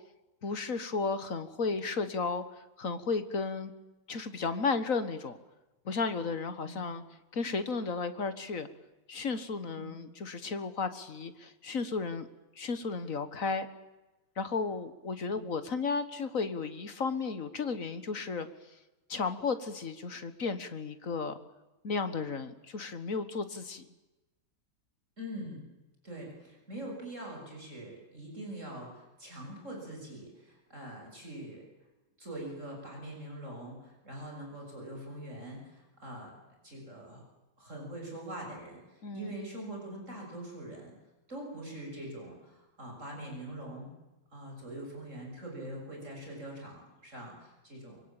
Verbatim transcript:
不是说很会社交，很会跟就是比较慢热的那种。不像有的人好像跟谁都能聊到一块儿去，迅速能就是切入话题，迅速能迅速能聊开。然后我觉得我参加聚会有一方面有这个原因，就是强迫自己就是变成一个那样的人，就是没有做自己。嗯，对，没有必要就是一定要强迫自己，呃，去做一个八面玲珑，然后能够左右逢源，呃，这个很会说话的人。因为嗯。生活中大多数人都不是这种呃八面玲珑，呃左右逢源，特别会在社交场上这种